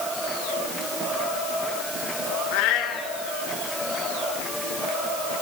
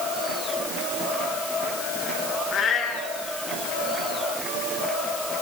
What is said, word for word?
(no speech)